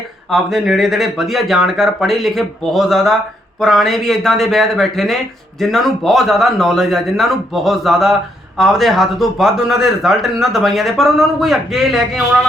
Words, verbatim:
ਆਪਦੇ ਨੇੜੇ ਤੇੜੇ ਵਧੀਆ ਜਾਣਕਾਰ ਪੜ੍ਹੇ ਲਿਖੇ ਬਹੁਤ ਜ਼ਿਆਦਾ ਪੁਰਾਣੇ ਵੀ ਇਦਾਂ ਦੇ ਵੈਦ ਬੈਠੇ ਨੇ ਜਿਨ੍ਹਾਂ ਨੂੰ ਬਹੁਤ ਜ਼ਿਆਦਾ ਨੌਲੇਜ ਆ, ਜਿਨ੍ਹਾਂ ਨੂੰ ਬਹੁਤ ਜ਼ਿਆਦਾ ਆਪਦੇ ਹੱਥ ਤੋਂ ਵੱਧ ਉਹਨਾਂ ਦੇ ਰਿਜ਼ਲਟ ਨੇ ਉਹਨਾਂ ਦਵਾਈਆਂ ਦੇ, ਪਰ ਉਹਨਾਂ ਨੂੰ ਕੋਈ ਅੱਗੇ ਲੈ ਕੇ ਆਉਣ ਵਾਲਾ